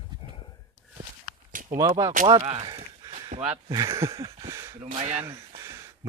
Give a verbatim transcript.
Kumaha Pak, kuat? Ah, kuat. Lumayan.